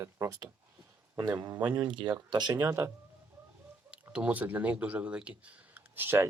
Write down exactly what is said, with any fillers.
просто. Вони манюнькі, як пташенята, тому це для них дуже великі щелі.